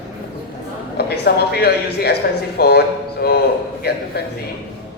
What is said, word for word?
Okay, some of you are using expensive phone, so get too fancy.